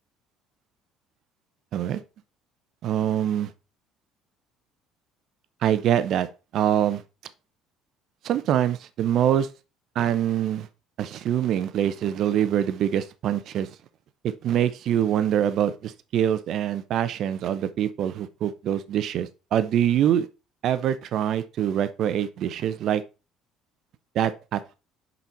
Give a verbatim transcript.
All right. Um, I get that. Um, sometimes the most unassuming places deliver the biggest punches. It makes you wonder about the skills and passions of the people who cook those dishes. Uh, do you ever try to recreate dishes like that at